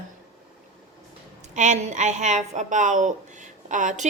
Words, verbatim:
and I have about uh, three